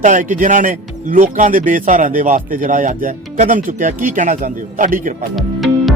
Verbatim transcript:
ਤਾਂ ਹੈ ਕਿ ਜਿਨ੍ਹਾਂ ਨੇ ਲੋਕਾਂ ਦੇ ਬੇਸਹਾਰਿਆਂ ਦੇ ਵਾਸਤੇ ਜਿਹੜਾ ਅੱਜ ਹੈ ਕਦਮ ਚੁੱਕਿਆ। ਕੀ ਕਹਿਣਾ ਚਾਹੁੰਦੇ ਹੋ? ਤੁਹਾਡੀ ਕਿਰਪਾ ਕਰ।